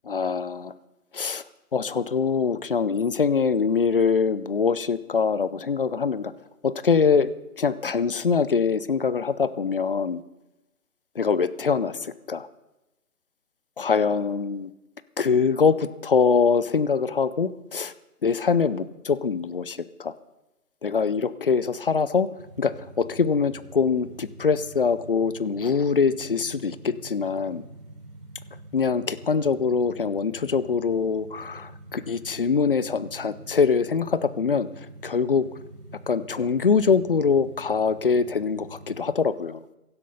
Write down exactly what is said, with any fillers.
아. 어 저도 그냥 '인생의 의미를 무엇일까?'라고 생각을 하면 그러니까 어떻게 그냥 단순하게 생각을 하다 보면 '내가 왜 태어났을까?' 과연 그거부터 생각을 하고 '내 삶의 목적은 무엇일까?' 내가 이렇게 해서 살아서 그러니까 어떻게 보면 조금 디프레스하고 좀 우울해질 수도 있겠지만 그냥 객관적으로 그냥 원초적으로 그 이 질문의 전 자체를 생각하다 보면 결국 약간 종교적으로 가게 되는 것 같기도 하더라고요.